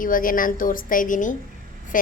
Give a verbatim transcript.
ಇವಾಗ ನಾನು ತೋರಿಸ್ತಾ ಇದ್ದೀನಿ